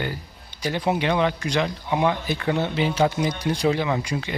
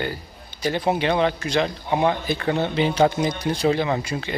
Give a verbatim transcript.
Telefon genel olarak güzel ama ekranı beni tatmin ettiğini söyleyemem. Çünkü